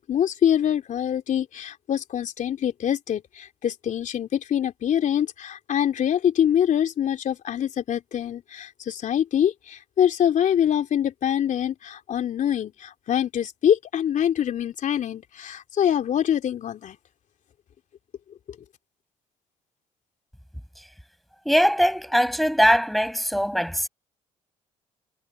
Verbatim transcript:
atmosphere where loyalty was constantly tested. This tension between appearance and reality mirrors much of Elizabethan society, where survival often depended on knowing when to speak and when to remain silent. So, yeah, what do you think on that? Yeah, I think actually that makes so much